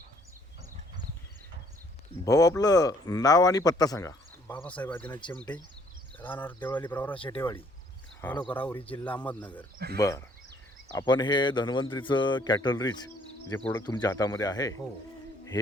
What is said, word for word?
भाऊ, आपलं नाव आणि पत्ता सांगा. बाबासाहेब आदिनाथ चिमटे, राहणार देवळाली, प्रवरा शेटेवाडी, तालुका राहुरी, जिल्हा अहमदनगर. बरं, आपण हे धन्वंतरीचं कॅटल रिच जे प्रोडक्ट तुमच्या हातामध्ये आहे, हो,